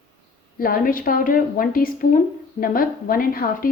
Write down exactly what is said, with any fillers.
लाल मिर्च powder one teaspoon, नमक one and half T